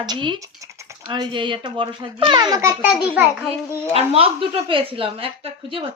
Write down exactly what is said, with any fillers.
সাজি আর এই যে একটা বড় সাজি আর মগ দুটো পেয়েছিলাম, একটা খুঁজে